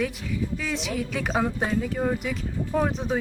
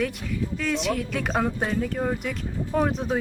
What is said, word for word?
Ve şehitlik anıtlarını gördük. Orada da